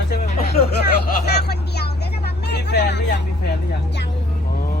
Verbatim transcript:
ใช่ไหมใช่มาคนเดียวแล้วจะมาแม่มีแฟนหรือยังมีแฟนหรือยังยัง